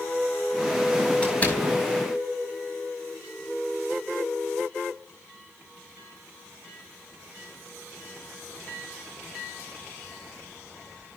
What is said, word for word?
(no speech)